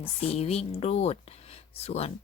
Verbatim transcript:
สีวิ่งรูดส่วน